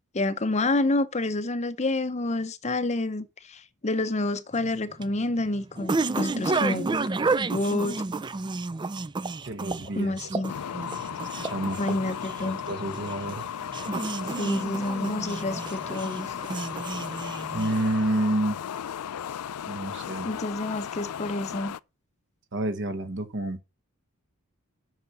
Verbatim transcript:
Y era como, ah, no, por eso son los viejos, tales, de los nuevos cuales recomiendan y con nosotros como, como así. Imagínate tú. Y somos irrespetuosos. Mm, no sé. Entonces, más que es por eso. Sabes, y hablando como